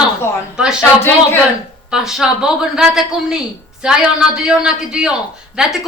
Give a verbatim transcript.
Pasha babën, pasha babën vete kom ni. Se ajo na dyjon, na ki dyjon. Vete